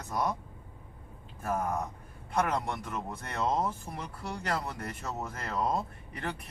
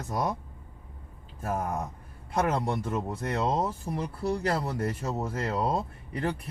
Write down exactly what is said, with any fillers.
그래서 자 팔을 한번 들어보세요. 숨을 크게 한번 내쉬어 보세요. 이렇게